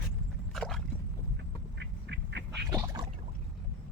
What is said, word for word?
(no speech)